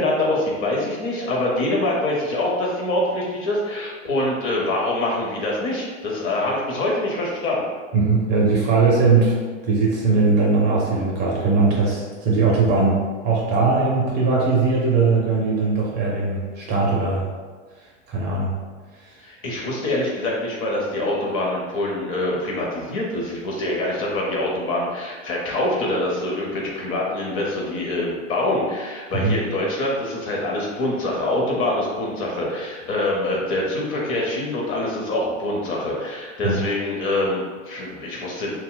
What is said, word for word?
Da aussieht, weiß ich nicht, aber Dänemark weiß ich auch, dass die mautpflichtig ist. Und äh, warum machen die das nicht? Das äh, habe ich bis heute nicht verstanden. Ja, die Frage ist eben, wie sieht es in den Ländern aus, die du gerade genannt hast? Sind die Autobahnen auch da eben privatisiert oder gehören die dann doch eher dem Staat oder keine Ahnung? Ich wusste ehrlich gesagt nicht mal, dass die Autobahn in Polen äh, privatisiert ist. Ich wusste ja gar nicht, dass man die Autobahn verkauft oder dass so irgendwelche privaten Investoren die äh, bauen. Weil hier in Deutschland ist es halt alles Bundsache. Autobahn ist Bundsache. Ähm, der Zugverkehr, Schienen und alles ist auch Bundsache. Deswegen, ähm, ich wusste